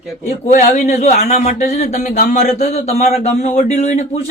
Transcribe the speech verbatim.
એ કોઈ આવીને જો આના માટે છે ને તમે ગામમાં રહેતા હોય તો તમારા ગામનો વડીલ હોય ને પૂછે